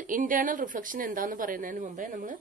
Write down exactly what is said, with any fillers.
internal reflection എന്താന്ന് പറയുന്നതിന് മുമ്പേ നമ്മൾ